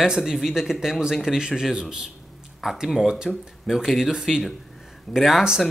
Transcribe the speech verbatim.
Essa de vida que temos em Cristo Jesus. A Timóteo, meu querido filho, graça